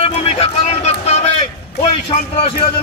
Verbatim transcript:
ভূমিকা পালন করতে হবে। ওই সন্ত্রাসীরা